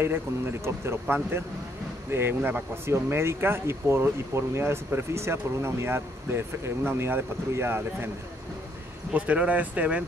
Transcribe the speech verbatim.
con un helicóptero Panther, de una evacuación médica y por, y por unidad de superficie por una unidad de, una unidad de patrulla Defender. Posterior a este evento,